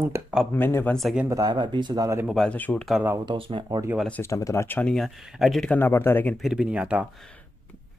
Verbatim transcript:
अब मैंने once again बताया मैं बीस हज़ार वाले मोबाइल से शूट कर रहा हूँ तो उसमें ऑडियो वाला सिस्टम इतना अच्छा नहीं है, एडिट करना पड़ता है लेकिन फिर भी नहीं आता।